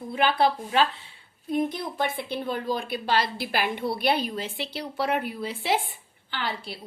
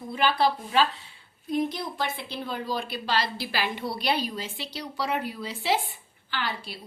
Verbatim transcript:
पूरा का पूरा इनके ऊपर सेकेंड वर्ल्ड वॉर के बाद डिपेंड हो गया यूएसए के ऊपर और यूएसएसआर के ऊपर।